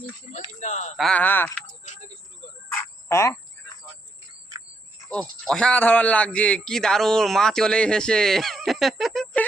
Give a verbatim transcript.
হ্যাঁ হ্যাঁ হ্যাঁ ও অসাধারণ লাগছে, কি দারুণ মাছ চলে এসেছে।